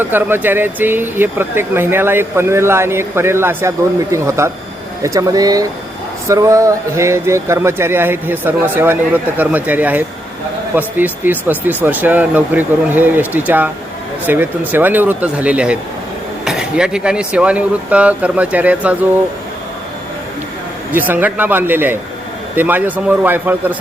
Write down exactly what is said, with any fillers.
कर्मचाऱ्याची हे प्रत्येक महिन्याला एक पनवेलला आणि एक परेलला अशा दोन मीटिंग होतात। याच्यामध्ये सर्व हे जे कर्मचारी आहेत हे सर्व सेवानिवृत्त कर्मचारी आहेत। पस्तीस तीस पस्तीस वर्ष नोकरी करून हे एस टीच्या सेवेतून सेवानिवृत्त झालेले आहेत। या ठिकाणी सेवानिवृत्त कर्मचाऱ्याचा जो जी संघटना बांधलेली आहे ते माझ्यासमोर वायफळकर